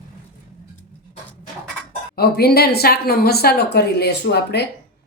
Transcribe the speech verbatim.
હવે ભીંડાના શાકનો મસાલો કરી લેશું આપણે.